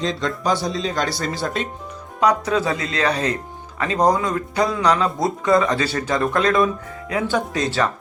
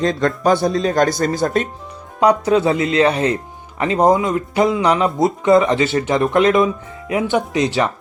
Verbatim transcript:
गटपास झालेली आहे, गाडी सेमीसाठी पात्र झालेली आहे. आणि भावांनो, विठ्ठल नाना बुतकर, अजय शेठ जाधव कलेडोन यांचा तेजा